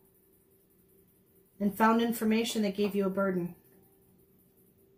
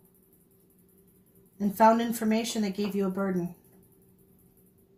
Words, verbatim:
and found information that gave you a burden.